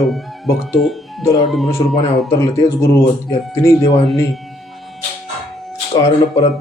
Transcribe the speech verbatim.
बघतो दलाटी मनुष्य रूपाने अवतरले तेच गुरु होत. या तिन्ही देवांनी कारण परत